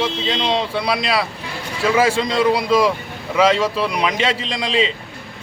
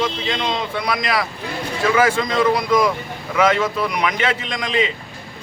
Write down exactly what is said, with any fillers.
ಇವತ್ತಿಗೇನು ಸನ್ಮಾನ್ಯ ಚಲುವರಾಯಸ್ವಾಮಿ ಅವರು ಒಂದು ಇವತ್ತು ಮಂಡ್ಯ ಜಿಲ್ಲೆನಲ್ಲಿ